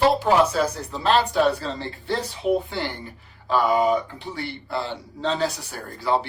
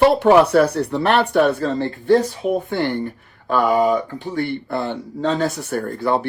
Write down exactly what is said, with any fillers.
thought process is the mad stat is going to make this whole thing uh, completely uh, unnecessary, because I'll be